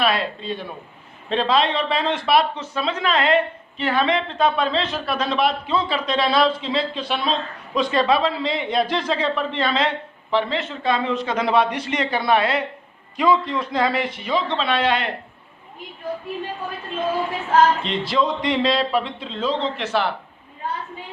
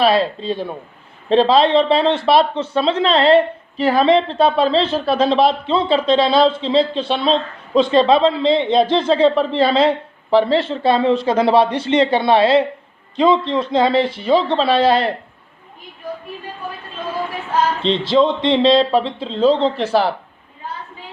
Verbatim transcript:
है। प्रियजनों, मेरे भाई और बहनों, इस बात को समझना है कि हमें पिता परमेश्वर का धन्यवाद क्यों करते रहना है। उसकी मेज के सन्मुख, उसके भवन में या जिस जगह पर भी हमें परमेश्वर का हमें उसका धन्यवाद इसलिए करना है क्योंकि उसने हमें इस योग्य बनाया है कि ज्योति में पवित्र लोगों के साथ कि ज्योति में पवित्र लोगों के साथ